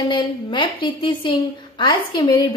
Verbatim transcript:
Channel मैं प्रीति सिंह। आज के मेरे